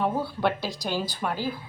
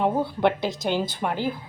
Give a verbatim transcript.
ನಾವು ಬಟ್ಟೆ ಚೇಂಜ್ ಮಾಡಿ